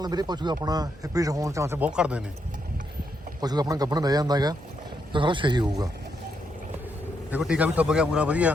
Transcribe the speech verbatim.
ਵੀਰੇ ਪਸ਼ੂ ਆਪਣਾ ਹਿੱਪੀ ਹੋਣ ਚਾਂਸ ਬਹੁਤ ਘੱਟਦੇ ਨੇ। ਪਸ਼ੂ ਆਪਣਾ ਗੱਭਣ ਰਹਿ ਜਾਂਦਾ ਹੈਗਾ ਤੇ ਸਾਰਾ ਸਹੀ ਹੋਊਗਾ। ਦੇਖੋ ਟੀਕਾ ਵੀ ਟੁੱਬ ਗਿਆ ਪੂਰਾ ਵਧੀਆ।